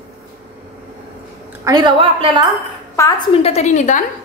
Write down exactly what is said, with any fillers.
आणि रवा आपल्याला पाच मिनिटं तरी निदान